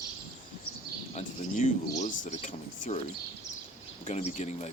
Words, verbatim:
under the new laws that are coming through, we're going to be getting maybe